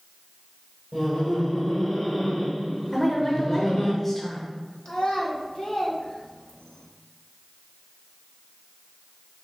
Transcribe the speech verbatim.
I might have learned a lesson by this time.